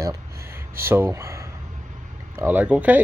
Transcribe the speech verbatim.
So I was like, okay.